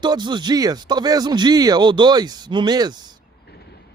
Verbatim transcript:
todos os dias, talvez um dia ou dois no mês.